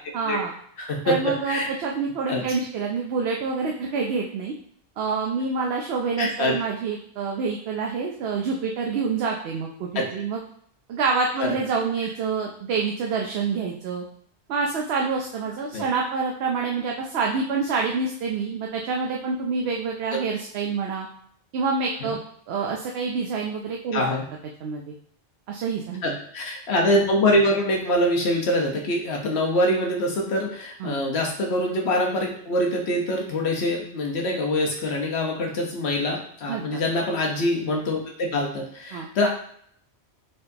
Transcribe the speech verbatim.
हां. तर मग अ, त्याच्यात मी थोडे अच्छा. चेंज केल्यात. मी बुलेट वगैरे तर काही घेत नाही. अ, मी मला शोभेल असं अ माझी एक अ, व्हेइकल आहे. स ज्युपिटर घेऊन जाते मग कुठेतरी. अच्छा. मग गावात वगैरे खरंच. जाऊन यायचं, देवीचं दर्शन घ्यायचं. मग असं चालू असतं माझं. म्हणजे सणा प प्रमाणे म्हणजे आता साधी पण साडी नेसते मी. मग त्याच्यामध्ये पण तुम्ही वेगवेगळ्या तर हेअरस्टाईल म्हणा किंवा मेकअप अ, असं काही डिझाइन वगैरे करू हां, हां. शकता त्याच्यामध्ये. असंही सांगेन. हं. आता नऊवारीवरून एक मला विषय विचारायचा होता, की आता नऊवारी म्हणजे तसं तर हां. अ, जास्त करून जे पारंपरिक नऊवारी तर ते तर थोडेसे म्हणजे नाही का वयस्कर आणि गावाकडच्याच महिला अ, म्हणजे घालतात. ज्यांना आपण आजी म्हणतो ते घालतात. हां. तर